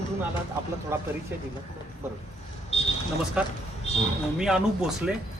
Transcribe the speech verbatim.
कुठून आलात, आपला थोडा परिचय दिला बरं. नमस्कार, मी अनुप भोसले,